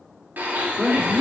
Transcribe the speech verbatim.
Right